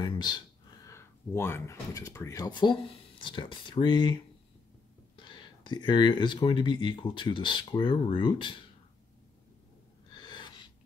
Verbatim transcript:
times one, which is pretty helpful. Step three, the area is going to be equal to the square root